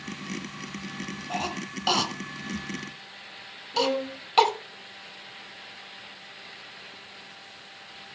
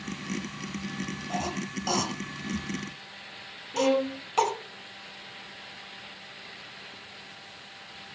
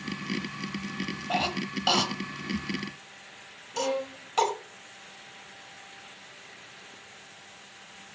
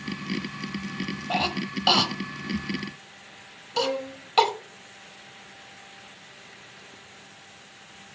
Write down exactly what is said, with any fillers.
(no speech)